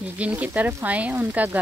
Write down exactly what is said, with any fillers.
जिनकी तरफ आए उनका